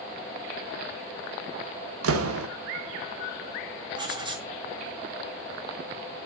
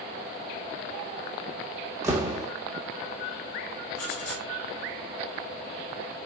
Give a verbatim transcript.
(no speech)